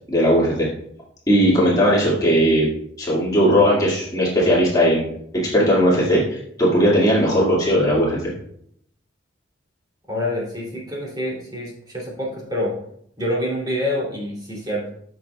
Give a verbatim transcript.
de la U F C. Y comentaban eso, que según Joe Rogan, que es un especialista en, experto en U F C, Topuria tenía el mejor boxeo de la U F C. Órale, sí, sí, creo que sí, sí escuché ese podcast, pero yo lo vi en un video y sí, cierto.